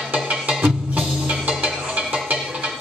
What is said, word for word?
(no speech)